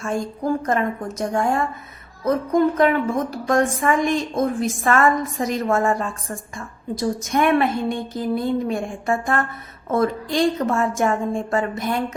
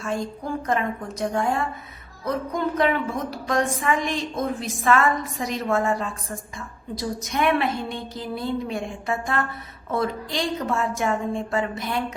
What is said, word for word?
भाई कुंभकर्ण को जगाया। और कुंभकर्ण बहुत बलशाली और विशाल शरीर वाला राक्षस था जो छह महीने की नींद में रहता था और एक बार जागने पर भयंकर